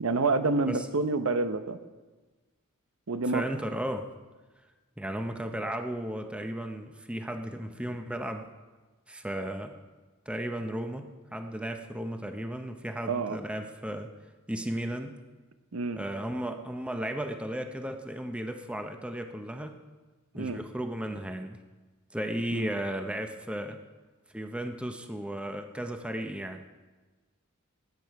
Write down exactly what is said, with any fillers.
يعني هو اقدم من بس باستوني وباريلا صح؟ ودي في ماركو. انتر اه يعني هم كانوا بيلعبوا تقريبا، في حد كان فيهم بيلعب في تقريبا روما، حد لعب في روما تقريبا، وفي اه حد اه لعب في اي سي ميلان. امم آه، هم هم اللعيبة الإيطالية كده تلاقيهم بيلفوا على إيطاليا كلها، مش امم بيخرجوا منها يعني. تلاقيه امم آه، لعب في في يوفنتوس وكذا فريق يعني.